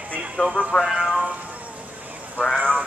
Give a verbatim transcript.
Seats over Brown. Brown.